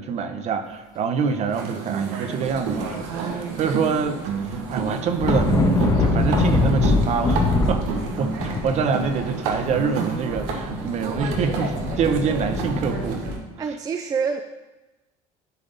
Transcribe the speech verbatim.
去买一下，然后用一下，然后就看就这个样子嘛。所以说，哎，我还真不知道，反正听你那么启发了，我我这两天得去查一下日本的这个美容院接不接男性客户。哎，其实